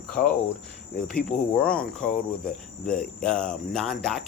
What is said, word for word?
code. The people who were on code were the, the um, non-documented